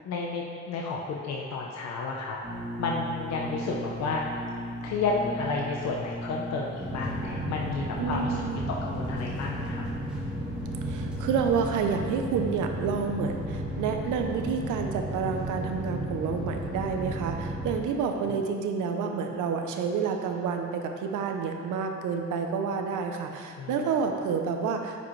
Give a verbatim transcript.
ใน ใน ในของคุณเองตอนเช้าอะครับ มันยังรู้สึกแบบว่าเครียด หรืออะไรในส่วนไหนเพิ่มเติมอีกบ้างไหม? มันมีแบบความรู้สึกวิตกกังวลอะไรบ้างอะครับ? คือเราอะค่ะอยากให้คุณเนี่ยลองเหมือนแนะนำวิธีการจัดตารางการทำงานของเราใหม่ได้ไหมคะ? อย่างที่บอกไปเลยจริง ๆ แล้วว่า เหมือนเราอะใช้เวลากลางวันไปกับที่บ้านเนี่ยมากเกินไปก็ว่าได้ค่ะ อืแล้วเราอะเผลอแบบว่า